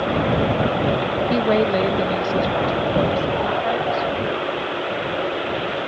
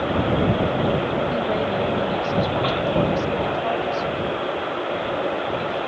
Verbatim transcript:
He waylaid the beast, trying to force him apart.